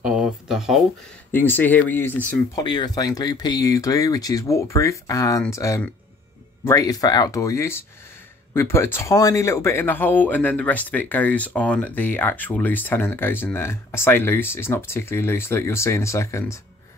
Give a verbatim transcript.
of the hole. You can see here we're using some polyurethane glue, P U glue, which is waterproof and um, rated for outdoor use. We put a tiny little bit in the hole, and then the rest of it goes on the actual loose tenon that goes in there. I say loose, it's not particularly loose. Look, you'll see in a second.